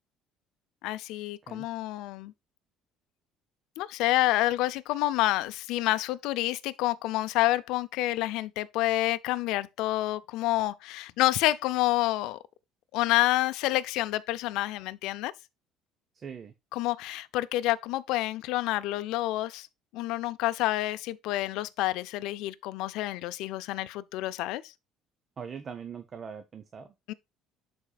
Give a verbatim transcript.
Así Okey. como, no sé, algo así como más, sí, más futurístico, como un cyberpunk que la gente puede cambiar todo, como, no sé, como una selección de personajes, ¿me entiendes? Sí, Como, porque ya como pueden clonar los lobos, uno nunca sabe si pueden los padres elegir cómo se ven los hijos en el futuro, ¿sabes? oye, también nunca lo había pensado.